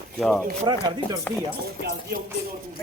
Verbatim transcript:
ਕੀ ਉਪਰਾ ਕਰਦੀ ਡਰਦੀ ਆ